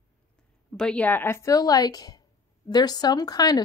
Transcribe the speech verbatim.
But yeah, I feel like there's some kind of